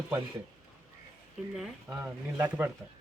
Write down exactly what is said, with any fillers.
పంతే నేను లెక్క పెడతా